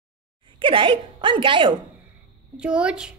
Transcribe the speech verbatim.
G'day, I'm Gail. George.